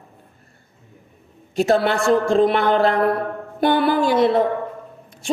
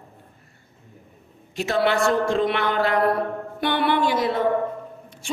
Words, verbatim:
Kita masuk ke rumah orang, ngomong yang elok.